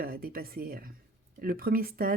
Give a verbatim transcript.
euh, dépasser euh, le premier stade